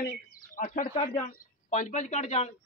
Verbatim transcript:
अठ अठ कट जान पांच पांच कट जान